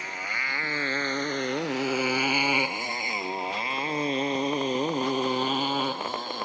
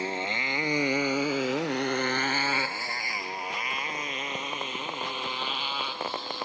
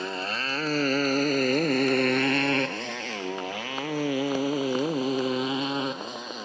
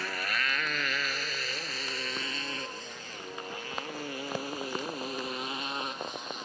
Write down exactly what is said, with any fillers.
(no speech)